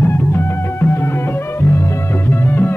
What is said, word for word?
(no speech)